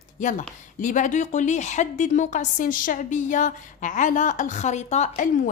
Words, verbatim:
يلا اللي بعده يقول لي حدد موقع الصين الشعبيه على الخريطه الموازيه.